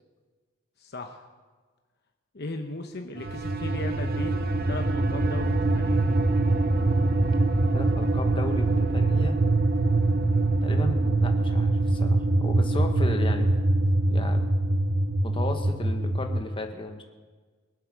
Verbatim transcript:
صح. ايه الموسم اللي كسب فيه ريال مدريد ثلاث ألقاب دوري متتالية؟ ثلاث ألقاب دوري متتالية تقريبا، لا مش عارف الصراحة، هو بس هو في يعني يعني متوسط القرن اللي فات كده.